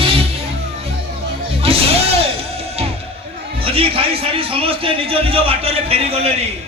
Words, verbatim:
भोजी खाई सारी समस्ते निज निज बाटर फेरी गले।